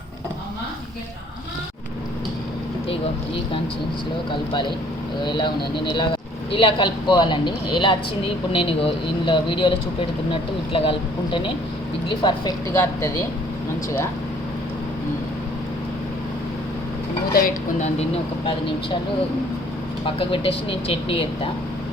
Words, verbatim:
ఇగో ఈ కన్సిస్టెన్సీలో కలపాలి. ఎలా ఉన్నది నేను ఎలా ఇలా కలుపుకోవాలండి. ఎలా వచ్చింది ఇప్పుడు నేను ఇగో ఇందులో వీడియోలో చూపెడుతున్నట్టు ఇట్లా కలుపుకుంటేనే ఇడ్లీ పర్ఫెక్ట్గా వస్తుంది మంచిగా. మూత పెట్టుకుందాం దీన్ని ఒక పది నిమిషాలు పక్కకు పెట్టేసి నేను చట్నీ వేస్తా.